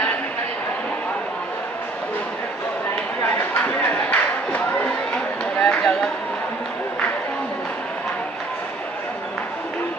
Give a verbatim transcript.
Jalan